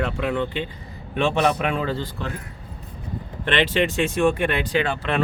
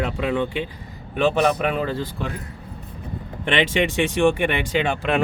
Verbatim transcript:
Apron okay, లోపల apron కూడా చూసుకోండి. Right side సెసి okay, right side apron